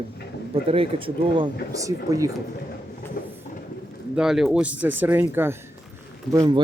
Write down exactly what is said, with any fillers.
Батарейка чудова, всіх поїхав. Далі ось ця сіренька бе ем ве.